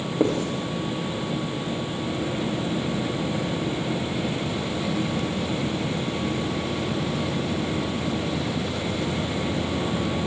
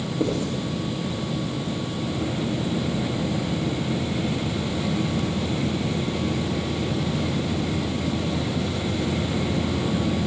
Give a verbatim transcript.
(no speech)